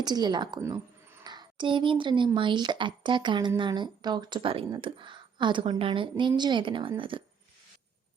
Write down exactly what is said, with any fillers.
ഹോസ്പിറ്റലിലാക്കുന്നു. രവീന്ദ്രന് mild attack ആണെന്നാണ് doctor പറയുന്നത്. അതുകൊണ്ടാണ് നെഞ്ചുവേദന വന്നത്.